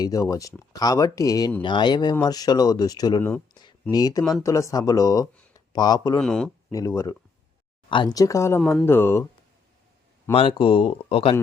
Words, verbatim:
ఐదో వచనం. కాబట్టి న్యాయ విమర్శలో దుష్టులను, నీతిమంతుల సభలో పాపులను నిలువరు. అంత్యకాలమందు మనకు ఒక